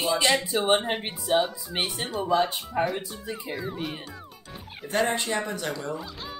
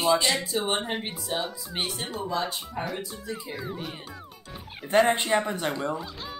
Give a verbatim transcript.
If we get to one hundred subs, Mason will watch Pirates of the Caribbean. If that actually happens, I will.